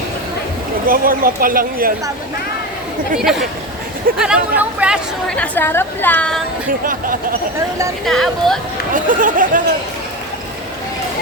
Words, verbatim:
Nag-warm up pa lang yan. Parang unang pressure, nasa harap lang. Laro lang inaabot.